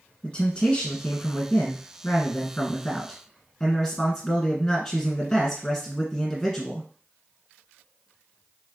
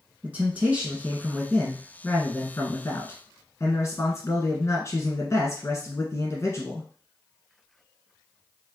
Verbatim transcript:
The temptation came from within rather than from without, and the responsibility of not choosing the best rested with the individual.